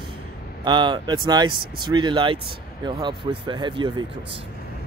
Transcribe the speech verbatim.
Uh, that's nice. It's really light. It'll help with uh, heavier vehicles.